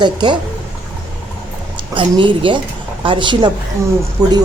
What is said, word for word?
ಅದಕ್ಕೆ ಆ ನೀರಿಗೆ ಅರಿಶಿನ ಪುಡಿ